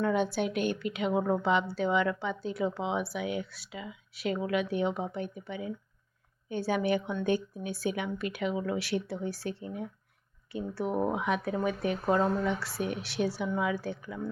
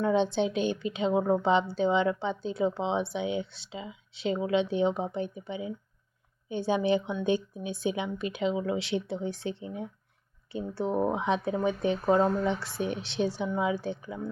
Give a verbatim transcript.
আপনারা চাইলে এই পিঠাগুলো ভাপ দেওয়ার পাতিলও পাওয়া যায় এক্সট্রা, সেগুলো দিয়েও ভাপাইতে পারেন। এই যে আমি এখন দেখতে নিয়েছিলাম পিঠাগুলো সিদ্ধ হয়েছে কিনা, কিন্তু হাতের মধ্যে গরম লাগছে সেজন্য আর দেখলাম না।